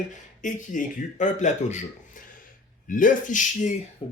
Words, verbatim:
et qui inclut un plateau de jeu. Le fichier